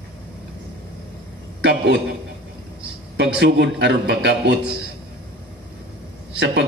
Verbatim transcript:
kabot, pagsugod aron pagkabot sa pag